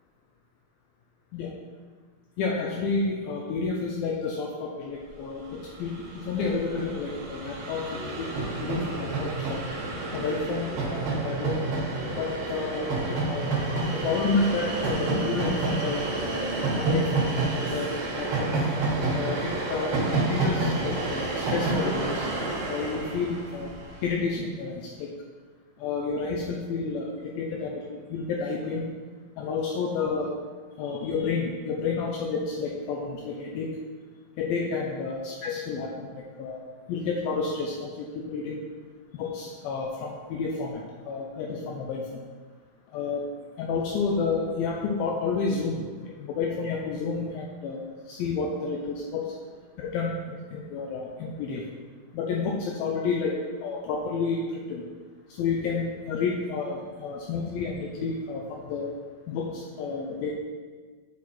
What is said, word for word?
Yeah. Yeah, actually, uh, P D F is like the soft copy. Like uh, it's pre- it's only available in like uh, laptops and P D F formats or right from uh, home. But uh, the problem is that uh, even if uh, right from the laptops, uh, it uh, it increases like uh, stress levels. Uh, you feel uh, irritation in your eyes. Like uh, your eyes will feel uh, irritated and it'll, you'll get eye pain, and also the uh, your brain your brain also gets like problems like headache headache and uh, stress will happen. Like uh, you'll get a lot of stress once you keep reading books uh, from P D F format, uh, that is from mobile phone. Uh, and also the you have to al- always zoom in mobile phone. You have to zoom and uh, see what the letters what's written in, in your uh, in P D F. But in books, it's already like uh, properly printable, so you can uh, read uh, uh, smoothly and neatly uh, from the books, uh, the page